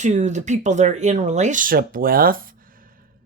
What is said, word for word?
to the people they're in relationship with,